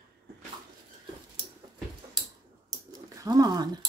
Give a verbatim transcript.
Come on.